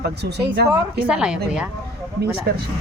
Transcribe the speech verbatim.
Pagsusing gamit. Isa lang yan, kuya? Minis Persian.